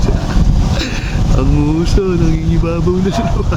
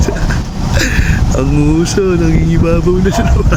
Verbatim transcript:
Ang uso, nangingibabaw na sa naman.